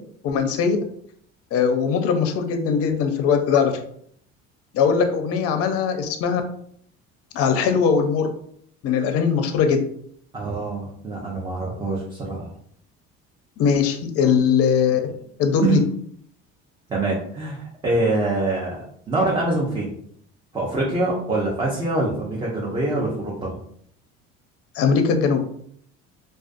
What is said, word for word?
رومانسيه ومطرب مشهور جدا جدا في الوقت ده على فكره. اقول لك اغنيه عملها اسمها على الحلوه والمر، من الاغاني المشهوره جدا. اه لا انا ما اعرفهاش بصراحة. ماشي، ال- الدور لي. تمام. آه... نهر الامازون فين؟ في افريقيا ولا في اسيا ولا في امريكا الجنوبية ولا في اوروبا؟ امريكا الجنوبيه.